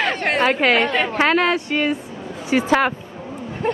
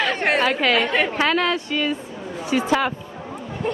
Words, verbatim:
Okay, Hannah, she's she's tough.